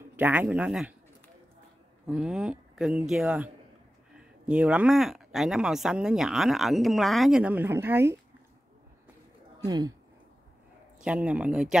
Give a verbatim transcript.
trái của nó nè. Ừ, cưng chưa? Nhiều lắm á, tại nó màu xanh nó nhỏ, nó ẩn trong lá cho nên mình không thấy. Ừ. Chanh nè mọi người, chanh